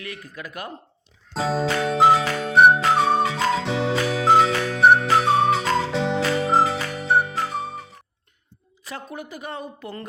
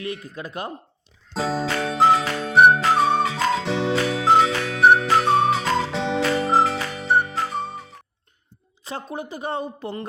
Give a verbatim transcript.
ലേക്ക് കിടക്കാം. ചക്കുളത്തുകാവ് പൊങ്ക